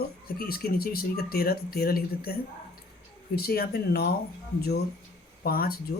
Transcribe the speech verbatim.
तो देखिए इसके नीचे भी सभी का तेरह, तो तेरह लिख देते हैं। फिर से यहाँ पे नौ जोड़ पाँच जोड़